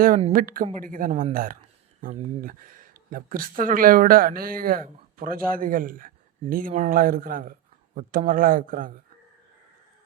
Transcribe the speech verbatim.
தேவன் மீட்கும்படிக்கு தான் வந்தார். இந்த கிறிஸ்தவர்களை விட அநேக புறஜாதிகள் நீதிமான்களாக இருக்கிறாங்க, உத்தமர்களாக இருக்கிறாங்க.